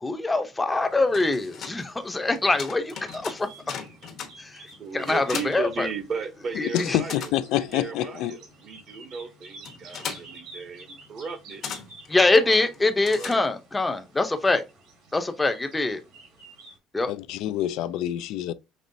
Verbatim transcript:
who your father is. You know what I'm saying? Like, where you come from? Kind of have to verify. But, but Jeremiah, Jeremiah, we do know things got really damn corrupted. Yeah, it did. It did. Con, con. That's a fact. That's a fact. It did. Yep. A Jewish, I believe she's a